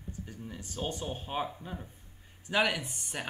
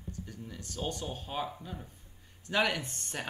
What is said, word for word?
It's also hard. Not a, it's not an incentive.